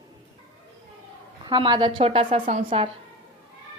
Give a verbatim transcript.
हा माझा छोटासा संसार.